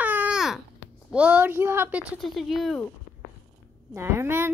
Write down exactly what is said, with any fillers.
Ah! What you have to do? Iron Man?